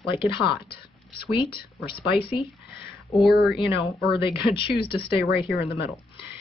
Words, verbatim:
like it hot, sweet or spicy, or, you know, or are they going to choose to stay right here in the middle?